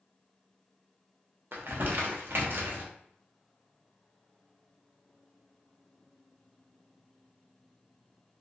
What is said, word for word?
(no speech)